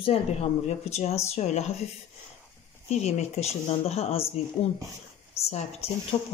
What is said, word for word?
Güzel bir hamur yapacağız. Şöyle hafif bir yemek kaşığından daha az bir un serptim. Top